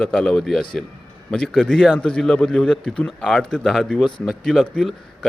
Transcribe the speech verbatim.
कालावधी असेल. म्हणजे कधीही आंतरजिल्हा बदली होत्या तिथून आठ ते दहा दिवस नक्की लागतील.